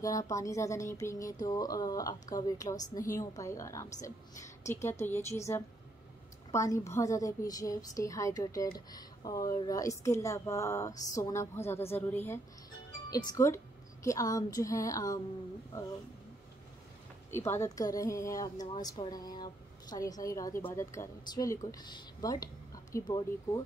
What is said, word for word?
अगर आप पानी ज़्यादा नहीं पिएंगे तो आपका वेट लॉस नहीं हो पाएगा आराम से, ठीक है। तो ये चीज़ है, पानी बहुत ज़्यादा पीजिए, स्टे हाइड्रेटेड। और इसके अलावा सोना बहुत ज़्यादा ज़रूरी है। इट्स गुड कि आप जो है इबादत कर रहे हैं, आप नमाज़ पढ़ रहे हैं, आप सारी सारी रात इबादत कर रहे हैं, इट्स रियली गुड, बट आपकी बॉडी को